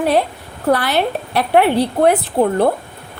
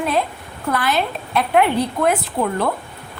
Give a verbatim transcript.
মানে ক্লায়েন্ট একটা রিকোয়েস্ট করলো